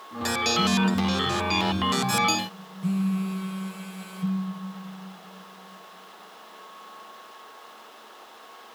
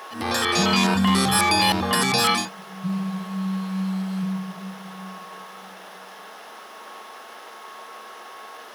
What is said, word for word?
(no speech)